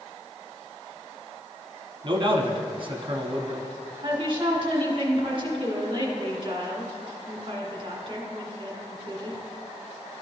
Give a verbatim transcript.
No doubt of it, said Colonel Woodward. Have you shot anything particular lately, Giles? Inquired the doctor, when he had concluded.